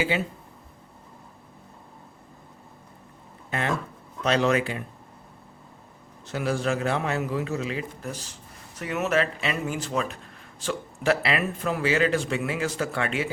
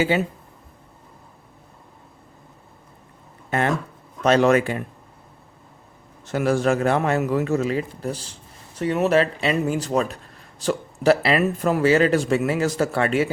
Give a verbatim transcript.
end and pyloric end. So in this diagram I am going to relate this. So you know that end means what? So the end from where it is beginning is the cardiac